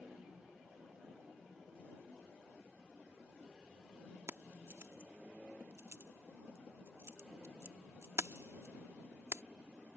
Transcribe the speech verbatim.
(no speech)